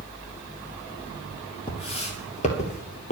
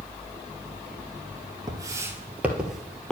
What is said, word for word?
(no speech)